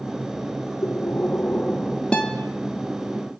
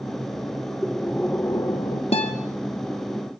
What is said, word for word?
(no speech)